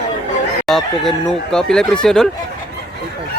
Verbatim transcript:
Apo kay nuka. Pila presyo dol?